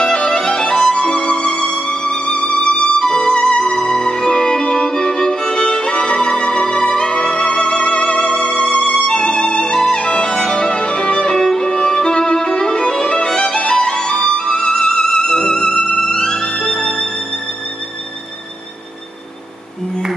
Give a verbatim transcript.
(no speech)